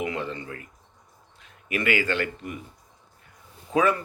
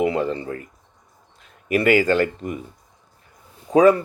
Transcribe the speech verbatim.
அதன் வழி. இன்றைய தலைப்பு குழம்பி